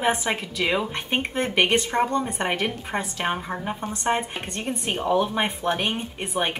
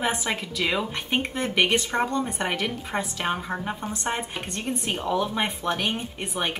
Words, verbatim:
best I could do. I think the biggest problem is that I didn't press down hard enough on the sides, because you can see all of my flooding is like